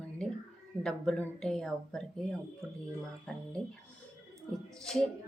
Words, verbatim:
అండి. డబ్బులుంటే ఎవ్వరికి అప్పులు ఇవ్వకండి, ఇచ్చి